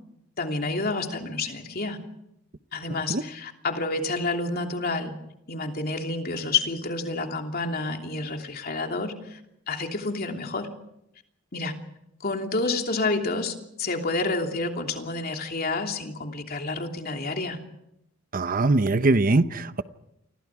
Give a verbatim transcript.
también ayuda a gastar menos energía. Además, Ujú. aprovechar la luz natural y mantener limpios los filtros de la campana y el refrigerador hace que funcione mejor. Mira, con todos estos hábitos se puede reducir el consumo de energía sin complicar la rutina diaria. Ah, mira qué bien.